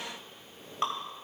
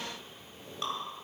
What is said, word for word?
(no speech)